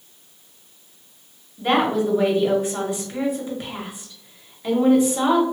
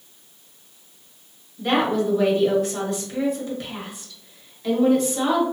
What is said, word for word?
That was the way the oak saw the spirits of the past, and when it saw